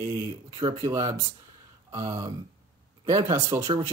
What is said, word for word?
a Cura P Labs um, bandpass filter, which